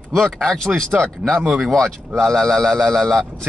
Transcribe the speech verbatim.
Look, actually stuck, not moving. Watch. La la la la la la la. See?